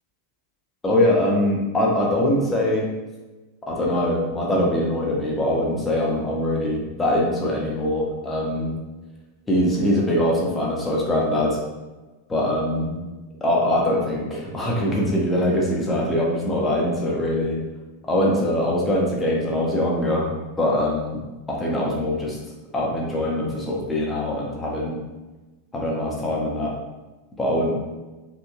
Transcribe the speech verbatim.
Oh yeah, um, I, I I wouldn't say I don't know. My dad will be annoyed at me, but I wouldn't say I'm I'm really that into it anymore. Um, he's he's a big Arsenal fan, and so is Granddad. But um, I, I don't think I can continue the legacy. Sadly, I'm just not that into it really. I went to I was going to games when I was younger, but um, I think that was more just out of enjoyment for sort of being out and having having a nice time and that. But I wouldn't